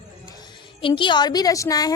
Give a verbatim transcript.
इनकी और भी रचनाएं हैं।